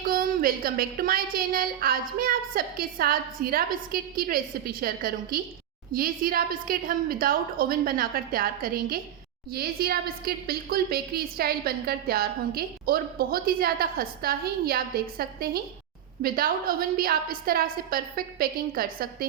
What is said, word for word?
Welcome back to my channel. आज मैं आप सबके साथ ज़ीरा बिस्किट की रेसिपी शेयर करूंगी। ये ज़ीरा बिस्किट हम विदाउट ओवन बनाकर तैयार करेंगे। ये ज़ीरा बिस्किट बिल्कुल बेकरी स्टाइल बनकर तैयार होंगे और बहुत ही ज़्यादा खस्ता है, ये आप देख सकते हैं। विदाउट ओवन भी आप इस तरह से परफेक्ट पैकिंग कर सकते